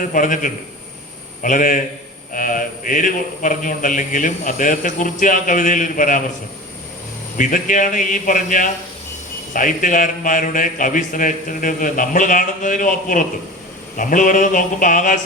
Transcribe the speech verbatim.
പറഞ്ഞിട്ടുണ്ട്. വളരെ പേര് പറഞ്ഞുകൊണ്ടല്ലെങ്കിലും അദ്ദേഹത്തെക്കുറിച്ച് ആ കവിതയിൽ ഒരു പരാമർശം. അപ്പം ഇതൊക്കെയാണ് ഈ പറഞ്ഞ സാഹിത്യകാരന്മാരുടെ കവിശ്രേഷ്ഠരുടെയൊക്കെ നമ്മൾ കാണുന്നതിനും അപ്പുറത്ത്. നമ്മൾ വെറുതെ നോക്കുമ്പോൾ ആകാശ